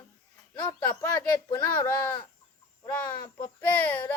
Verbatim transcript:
no tapa get punara ra pape